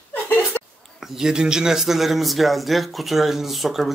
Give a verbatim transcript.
Yedinci nesnelerimiz geldi. Kutuya elinizi sokabilirsiniz.